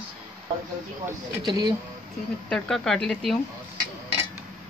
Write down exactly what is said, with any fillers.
तो चलिए मैं तड़का काट लेती हूँ।